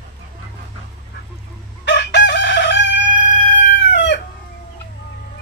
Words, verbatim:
(no speech)